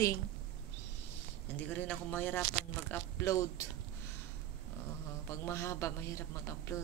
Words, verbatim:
Hindi ko rin ako mahirapan mag-upload. Uh, pag mahaba, mahirap mag-upload.